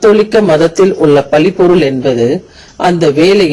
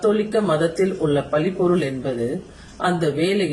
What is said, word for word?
கத்தோலிக்க மதத்தில் உள்ள பழிபொருள் என்பது அந்த வேலையை